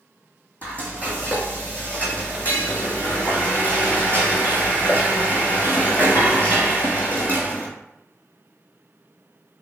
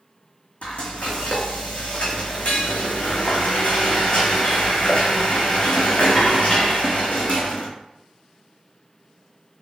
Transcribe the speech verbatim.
(no speech)